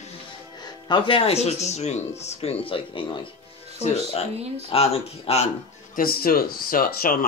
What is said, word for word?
How can I switch screens? Screens like anyway. To, uh, on, on just to so show my.